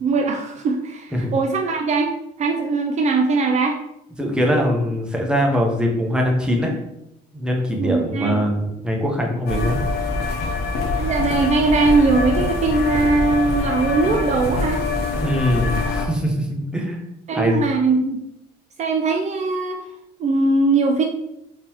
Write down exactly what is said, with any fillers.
mười lăm. Ôi sắp ra đây, tháng khi nào khi nào ra? Dự kiến là sẽ ra vào dịp mùng hai tháng chín đấy, nhân kỷ niệm Mười hai. mà ngày Quốc khánh của mình ấy. Giờ này hay ra nhiều mấy cái phim uh, lòng yêu nước đồ quá ha. Ừ. Ê, nhưng Hay. mà sao em thấy uh, nhiều phim